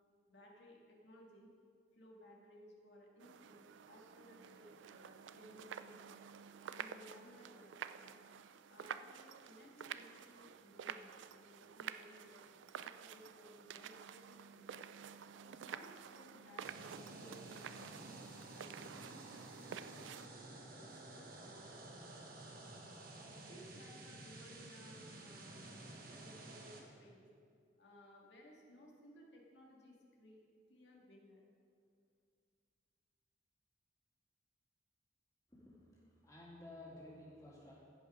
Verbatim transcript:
battery technology, flow batteries, for instance, often help uh, save energy in the long run because uh, energy efficient designs increase sustainable benefits. Smart home battery storage systems and intelligent lighting systems also help. These batteries remain uh, uh, essential in space, uh, whereas no single technology is cre- clear winner. And the grid infrastructure